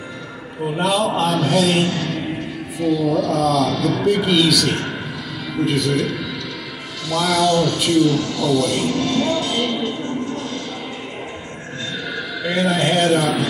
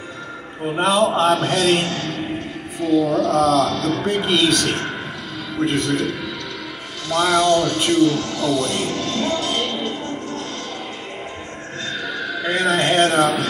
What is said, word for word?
Well, now I'm heading for uh, the Big Easy, which is a mile or two away. And I had a